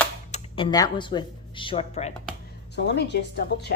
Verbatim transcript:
and that was with shortbread. So let me just double check.